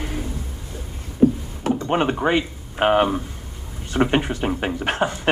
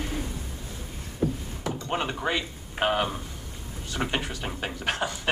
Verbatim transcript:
One of the great um, sort of interesting things about